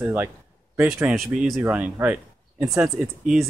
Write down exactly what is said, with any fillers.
Like, base trainer should be easy running, right? And since it's easy